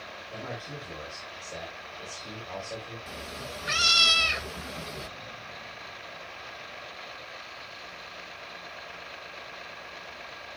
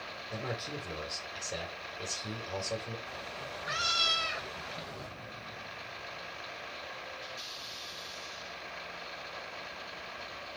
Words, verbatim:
That marquee of yours, I said, is he also from...